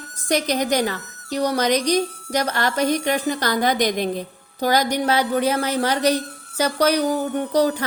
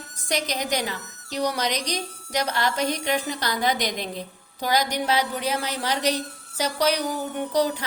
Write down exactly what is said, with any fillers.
से कह देना कि वो मरेगी जब आप ही कृष्ण कांधा दे देंगे। थोड़ा दिन बाद बुढ़िया माई मर गई। सब कोई उनको उठा